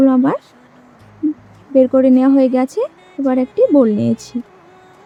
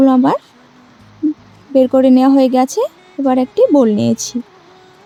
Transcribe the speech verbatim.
আমার বের করে নেওয়া হয়ে গেছে। এবার একটি বোল নিয়েছি।